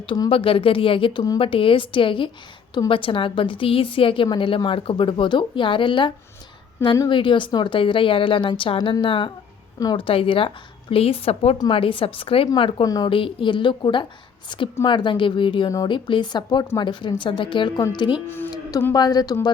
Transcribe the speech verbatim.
ತುಂಬ ಗರ್ಗರಿಯಾಗಿ ತುಂಬ ಟೇಸ್ಟಿಯಾಗಿ ತುಂಬ ಚೆನ್ನಾಗಿ ಬಂದಿತ್ತು. ಈಸಿಯಾಗಿ ಮನೆಯಲ್ಲೇ ಮಾಡ್ಕೊಬಿಡ್ಬೋದು. ಯಾರೆಲ್ಲ ನನ್ನ ವೀಡಿಯೋಸ್ ನೋಡ್ತಾ ಇದ್ದೀರಾ, ಯಾರೆಲ್ಲ ನನ್ನ ಚಾನಲ್ನ ನೋಡ್ತಾ ಇದ್ದೀರಾ, ಪ್ಲೀಸ್ ಸಪೋರ್ಟ್ ಮಾಡಿ, ಸಬ್ಸ್ಕ್ರೈಬ್ ಮಾಡ್ಕೊಂಡು ನೋಡಿ, ಎಲ್ಲೂ ಕೂಡ ಸ್ಕಿಪ್ ಮಾಡ್ದಂಗೆ ವೀಡಿಯೋ ನೋಡಿ, ಪ್ಲೀಸ್ ಸಪೋರ್ಟ್ ಮಾಡಿ ಫ್ರೆಂಡ್ಸ್ ಅಂತ ಕೇಳ್ಕೊತೀನಿ. ತುಂಬ ಅಂದರೆ ತುಂಬ